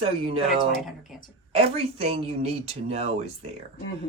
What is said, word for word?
So you know. But it's one eight hundred cancer. Everything you need to know is there. Mm-hmm.